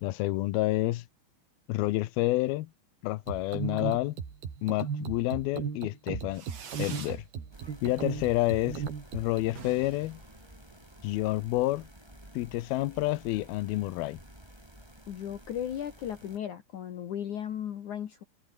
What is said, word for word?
La segunda es Roger Federer, Rafael Nadal, Matt Wilander y Stefan Edberg. Y la tercera es Roger Federer, Bjorn Borg, Pete Sampras y Andy Murray. Yo creería que la primera, con William Renshaw.